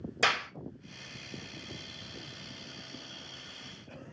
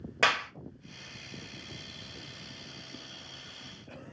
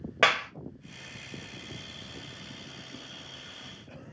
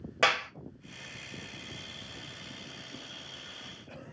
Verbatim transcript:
(no speech)